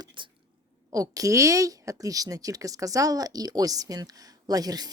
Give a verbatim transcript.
Окей, отлично, тільки сказала. І ось він, Лагерфельд.